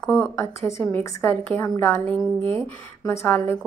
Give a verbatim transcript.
को अच्छे से मिक्स करके हम डालेंगे मसाले को।